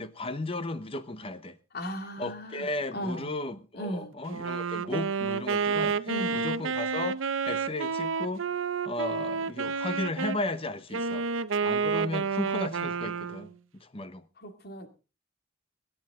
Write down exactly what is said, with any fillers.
근데 관절은 무조건 가야 돼. 아. 어깨, 어. 무릎 뭐 음. 어 이런 것들 목 뭐 이런 것들은 무조건 가서 엑스레이 찍고 어 이거 확인을 해 봐야지 알 수 있어. 안 그러면 큰 코 다치는 수가 있거든 정말로. 그렇구나.